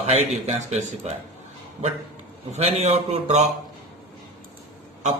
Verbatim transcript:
height you can specify. But when you have to draw